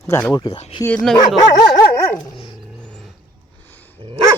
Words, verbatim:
झालं ओळखीचा ही नवीन